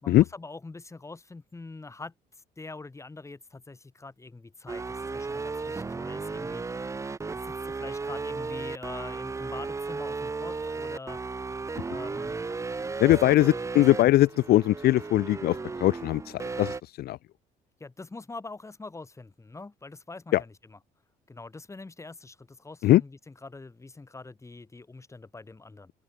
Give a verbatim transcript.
Man Mhm. muss aber auch 'n bisschen rausfinden, hat der oder die andere jetzt tatsächlich grad irgendwie Zeit? Das ist ja schon mal ganz wichtig, weil es irgendwie sitzt du vielleicht grad irgendwie, äh, im im Badezimmer aufm Pott oder, ähm, Ne, wir beide sitzen wir beide sitzen vor unserem Telefon, liegen auf der Couch und haben Zeit. Das ist das Szenario. Ja, das muss man aber auch erst mal rausfinden, ne? Weil das weiß man Ja. ja nicht immer. Genau, das wäre nämlich der erste Schritt, das Mhm. rauszufinden, wie sind grade wie sind grade die die Umstände bei dem anderen.